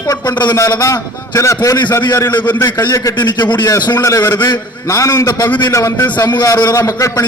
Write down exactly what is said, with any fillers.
Support பண்றதுனாலதான் சில police அதிகாரிகளுக்கு வந்து கையை கட்டி நிற்கக்கூடிய சூழ்நிலை வருது. நானும் இந்த பகுதியில வந்து சமூக ஆர்வலரா மக்கள் பணி